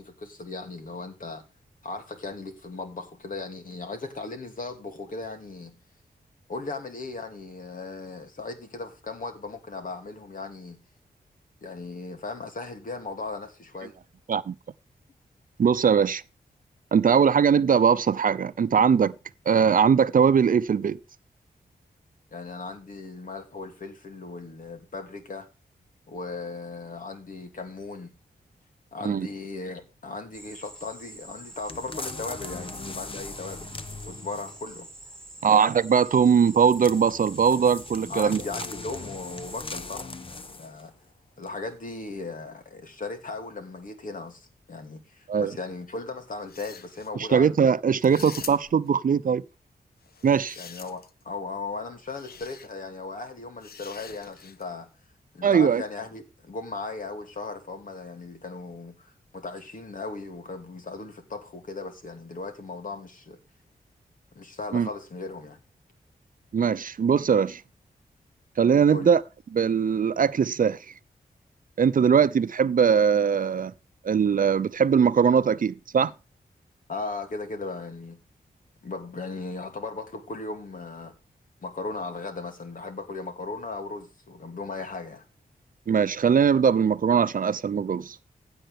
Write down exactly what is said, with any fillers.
في القصة دي، يعني اللي هو انت عارفك يعني ليك في المطبخ وكده، يعني عايزك تعلمني ازاي اطبخ وكده يعني. قول لي اعمل ايه يعني، آه، ساعدني كده في كام وجبة ممكن ابقى اعملهم يعني. يعني فاهم، اسهل بيها الموضوع على نفسي شوية. فاهمك. بص يا باشا، انت اول حاجه نبدا بابسط حاجه. انت عندك آه عندك توابل ايه في البيت؟ يعني انا عندي الملح والفلفل والبابريكا، وعندي كمون، مم. عندي عندي شطة، عندي عندي تعتبر كل التوابل يعني، مش عندي اي توابل، كزبرة كله. اه عندك بقى توم باودر، بصل باودر، كل الكلام ده. عندي عندي توم وبصل طبعا. آه، الحاجات دي آه، اشتريتها اول لما جيت هنا اصلا يعني. بس آه. يعني كل ده ما استعملتهاش، بس هي موجودة عندي. اشتريتها اشتريتها بس ما بتعرفش تطبخ ليه؟ طيب ماشي. يعني هو هو هو انا مش انا اللي اشتريتها يعني، هو اهلي هم اللي اشتروها لي يعني، عشان انت انت ايوه عارف ايوه. يعني، اهلي جم معايا اول شهر، فهم يعني اللي كانوا متعايشين قوي وكانوا بيساعدوني في الطبخ وكده. بس يعني دلوقتي الموضوع مش مش سهل مم. خالص من غيرهم يعني. ماشي، بص يا باشا، خلينا قول لي. نبدا بالاكل السهل. انت دلوقتي بتحب آه، ال... بتحب المكرونات اكيد، صح؟ اه كده كده بقى يعني، ب- يعني يعتبر بطلب كل يوم آه، مكرونه على الغدا مثلا، بحب اكل يا مكرونه او رز وجنبهم اي حاجه يعني. ماشي، خلينا نبدا بالمكرونه عشان اسهل من الرز.